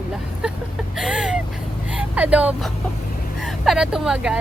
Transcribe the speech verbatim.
adobo para tumagal.